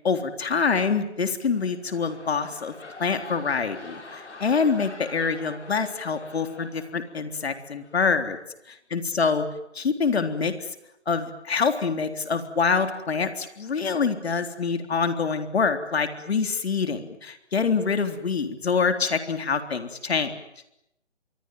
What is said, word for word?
Over time, this can lead to a loss of plant variety and make the area less helpful for different insects and birds. And so, keeping a mix of healthy mix of wild plants really does need ongoing work like reseeding, getting rid of weeds, or checking how things change.